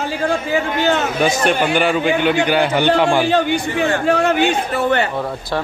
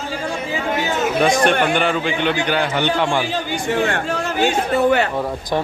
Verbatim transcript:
दस से पंद्रह रुपए किलो बिक रहा है हल्का माल और अच्छा